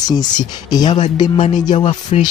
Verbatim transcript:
Since eyabadde manager wa Fresh